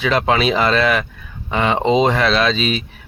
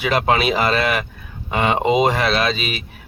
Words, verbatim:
ਜਿਹੜਾ ਪਾਣੀ ਆ ਰਿਹਾ ਉਹ ਹੈਗਾ ਜੀ